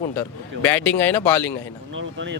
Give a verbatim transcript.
ఉంటారు, బ్యాటింగ్ అయినా బాలింగ్ అయినా.